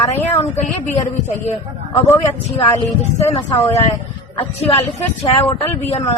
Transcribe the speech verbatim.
आ रहे हैं, उनके लिए बियर भी चाहिए और वो भी अच्छी वाली, जिससे नशा हो जाए। अच्छी वाली से छह बोतल बियर